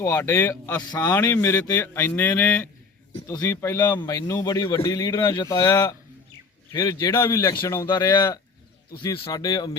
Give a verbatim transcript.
ਤੁਹਾਡੇ ਆਸਾਨ ਹੀ ਮੇਰੇ ਤੇ ਇੰਨੇ ਨੇ। ਤੁਸੀਂ ਪਹਿਲਾਂ ਮੈਨੂੰ ਬੜੀ ਵੱਡੀ ਲੀਡਰਾਂ ਜਿਤਾਇਆ, ਫਿਰ ਜਿਹੜਾ ਵੀ ਇਲੈਕਸ਼ਨ ਆਉਂਦਾ ਰਿਹਾ ਤੁਸੀਂ ਸਾਡੇ